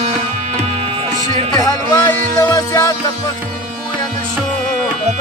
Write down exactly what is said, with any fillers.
شیر د حلوایي له وضعیته پښتون